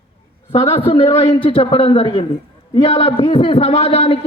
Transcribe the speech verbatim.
సదస్సు నిర్వహించి చెప్పడం జరిగింది. ఇవాళ బీసీ సమాజానికి